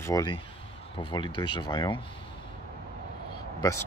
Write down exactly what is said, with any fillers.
Powoli, powoli dojrzewają. Bez